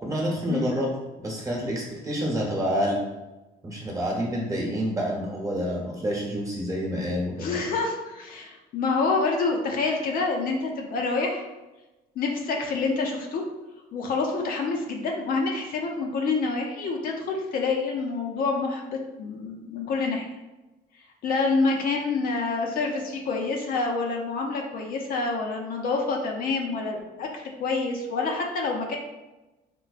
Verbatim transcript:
كنا هندخل نجرّبه، بس كانت الexpectations هتبقى أقل، مش هنبقى قاعدين متضايقين بقى إن هو ده ما طلعش juicy زي ما قالوا كده. ما هو برضه تخيّل كده إن أنت تبقى رايح نِفْسك في اللي أنت شُفته، وخلاص متحمّس جدًا وعامل حسابك من كل النواحي، وتدخل تلاقي الموضوع مُحبِط من كل ناحية، لا المكان service فيه كويسة ولا المعاملة كويسة ولا النضافة تمام ولا الأكل كويس ولا حتى لو مكان